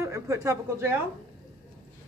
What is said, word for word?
and put topical gel.